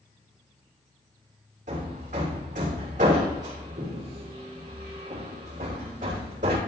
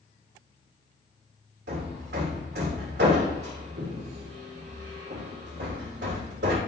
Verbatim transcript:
(no speech)